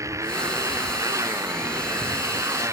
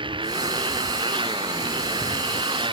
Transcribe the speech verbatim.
(no speech)